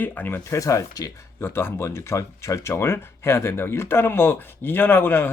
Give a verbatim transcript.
아니면 퇴사할지 이것도 한번 결, 결정을 해야 된다고. 일단은 뭐 이 년 하고 나면